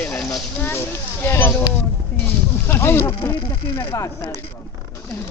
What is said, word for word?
Allora, che me passa?